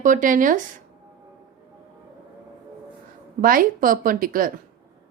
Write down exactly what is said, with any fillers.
hypotenuse by perpendicular.